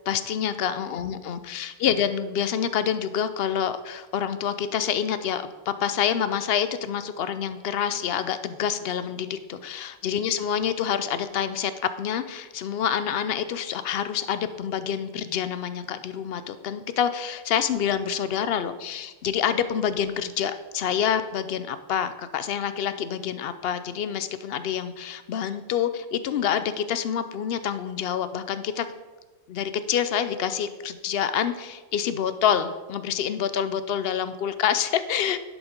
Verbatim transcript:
Pastinya Kak, heeh heeh. Iya dan biasanya kadang juga kalau orang tua kita saya ingat ya, papa saya, mama saya itu termasuk orang yang keras ya, agak tegas dalam mendidik tuh. Jadinya semuanya itu harus ada time set up-nya, semua anak-anak itu sa harus ada pembagian kerja namanya Kak di rumah tuh. Kan kita saya sembilan bersaudara loh, jadi ada pembagian kerja. Saya bagian apa, kakak saya yang laki-laki bagian apa. Jadi meskipun ada yang bantu, itu nggak ada, kita semua punya tanggung jawab. Bahkan kita dari kecil saya dikasih kerjaan isi botol, ngebersihin botol-botol dalam kulkas.